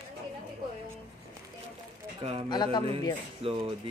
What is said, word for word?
Camera lens, loading.